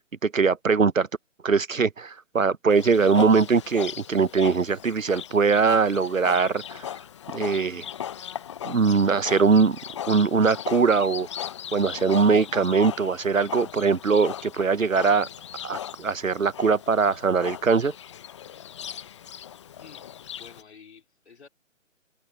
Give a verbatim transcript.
Y te quería preguntar, ¿tú crees que va- puede llegar un momento en que, en que la inteligencia artificial pueda lograr eh, mm, hacer un, un- una cura o, bueno, hacer un medicamento o hacer algo, por ejemplo, que pueda llegar a, a hacer la cura para sanar el cáncer? Mm, bueno, ahí esa